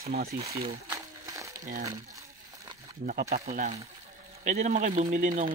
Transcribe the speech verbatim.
sa mga sisiyo. Yan. Nakapak lang. Pwede naman kayo bumili nung